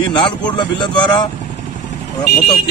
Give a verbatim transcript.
ఈ నాలుగు కోట్ల బిల్ల ద్వారా మొత్తం